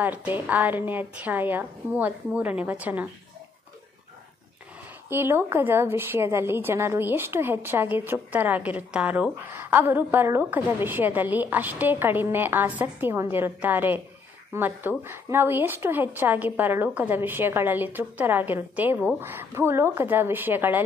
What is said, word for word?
ವಾರ್ತೆ ಆರನೇ ಅಧ್ಯಾಯ ಮೂವತ್ತ್ಮೂರನೇ ವಚನ. ಈ ಲೋಕದ ವಿಷಯದಲ್ಲಿ ಜನರು ಎಷ್ಟು ಹೆಚ್ಚಾಗಿ ತೃಪ್ತರಾಗಿರುತ್ತಾರೋ ಅವರು ಪರಲೋಕದ ವಿಷಯದಲ್ಲಿ ಅಷ್ಟೇ ಕಡಿಮೆ ಆಸಕ್ತಿ ಹೊಂದಿರುತ್ತಾರೆ. ಮತ್ತು ನಾವು ಎಷ್ಟು ಹೆಚ್ಚಾಗಿ ಪರಲೋಕದ ವಿಷಯಗಳಲ್ಲಿ ತೃಪ್ತರಾಗಿರುತ್ತೇವೋ ಭೂಲೋಕದ ವಿಷಯಗಳಲ್ಲಿ